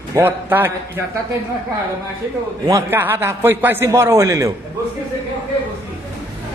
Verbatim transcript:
Botar aqui. Já tá tendo uma carrada, mas chega outra. Uma carrada foi quase embora hoje, Leleu. Bosquinha, você quer o quê, Bosquinha?